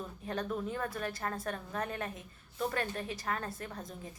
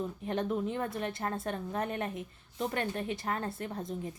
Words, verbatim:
ह्याला दोन्ही बाजूला छान असा रंग आलेला आहे तोपर्यंत हे छान असे भाजून घेतले.